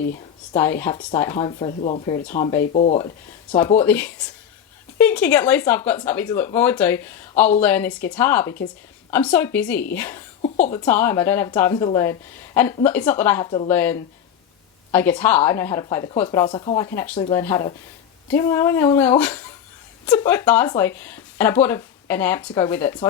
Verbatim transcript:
stay have to stay at home for a long period of time, be bored. So I bought these thinking at least I've got something to look forward to. I'll learn this guitar because I'm so busy all the time. I don't have time to learn. And it's not that I have to learn a guitar. I know how to play the chords, but I was like, oh, I can actually learn how to do it nicely. And I bought a, an amp to go with it. So